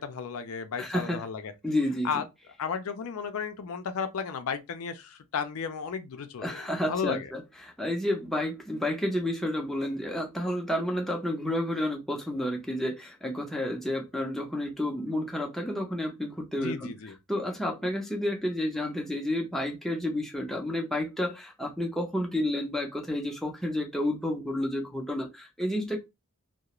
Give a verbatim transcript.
টা ভালো লাগে, বাইক চালাতে ভালো লাগে। জি, জি, জি। আর আমার যখনই মনে করেন একটু মনটা খারাপ লাগে না, বাইকটা নিয়ে স টান দিয়ে আমি অনেক দূরে চলে যাই। ভালো আচ্ছা, লাগে। আচ্ছা। এই যে বাইক বাইকের যে বিষয়টা বললেন যে আ তাহলে তার মানে তো আপনার ঘোরাঘুরি অনেক পছন্দ আরকি যে এক কথায় যে আপনার যখন একটু মন খারাপ থাকে তখনই আপনি ঘুরতে জি, বের হন। জি, জি। তো আচ্ছা আপনার কাছে যদি একটা জিনিস জানতে চাই যে বাইকের যে বিষয়টা মানে বাইকটা আপনি কখন কিনলেন বা এক কথায় এই যে শখের যে একটা উদ্ভব ঘটলো যে ঘটনা এই জিনিসটা